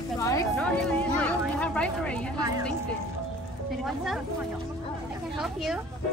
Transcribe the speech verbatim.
Right? No, you, you have right away. You just think it. I can help you.